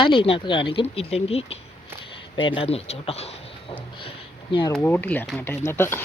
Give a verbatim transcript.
ഇതിനകത്ത് കാണിക്കും, ഇല്ലെങ്കിൽ വേണ്ടെന്ന് വെച്ചു കേട്ടോ. ഞാൻ റോഡിലിറങ്ങട്ടെ എന്നിട്ട്